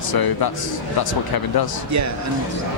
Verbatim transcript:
So that's that's what Kevin does. Yeah, and